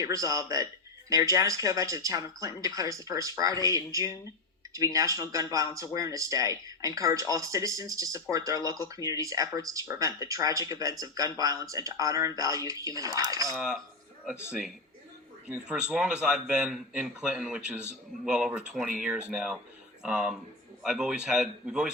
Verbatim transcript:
Resolved that Mayor Janice Kovacs of the town of Clinton declares the first Friday in June to be National Gun Violence Awareness Day. I encourage all citizens to support their local community's efforts to prevent the tragic events of gun violence and to honor and value human lives. Uh, let's see. For as long as I've been in Clinton, which is well over twenty years now, um, I've always had, we've always